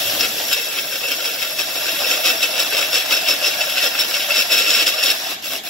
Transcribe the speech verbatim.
(no speech)